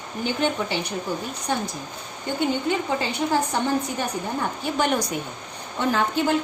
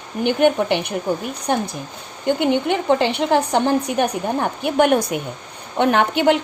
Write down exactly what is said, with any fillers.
nuclear potential को भी समझें, क्योंकि न्यूक्लियर पोटेंशियल का संबंध सीधा सीधा नाभिकीय बलों से है और नाभिकीय बल